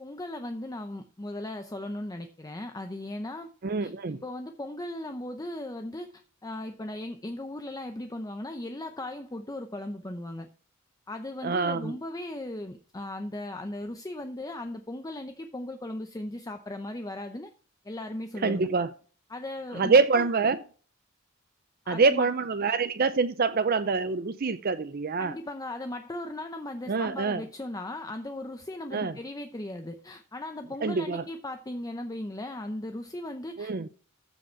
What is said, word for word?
பொங்கல வந்து நான் முதல்ல சொல்லணும்னு நெனைக்கிறேன். அது ஏன்னா, ம், ம். இப்போ வந்து பொங்கல்னம்போது வந்து அ இப்ப நான் எங் எங்க ஊர்லலாம் எப்படி பண்ணுவாங்கன்னா, எல்லா காயும் போட்டு ஒரு குழம்பு பண்ணுவாங்க. அது வந்து ஆ. ரொம்பவே அ அந்த அந்த ருசி வந்து அந்த பொங்கல் அன்னைக்கு பொங்கல் குழம்பு செஞ்சு சாப்பிடுற மாரி வராதுன்னு எல்லாருமே சொல்லுவாங்க. கண்டிப்பா. அத அதே எப்ப குழம்ப அதே அத மட் குழம்ப நம்ம வேற என்னைக்காவது செஞ்சு சாப்பிட்டா கூட அந்த ஒரு ருசி இருக்காது இல்லையா? கண்டிப்பாங்க. அத மற்றொரு நாள் நம்ம அந்த அ, சாம்பார அ. வச்சோம்னா, அந்த ஒரு ருசி நம்மளுக்கு அ. தெரியவே தெரியாது. ஆனா அந்த பொங்கல் கண்டிப்பா. அன்னைக்கு பார்த்தீங்கன்னு வையுங்களேன், அந்த ருசி வந்து ம்.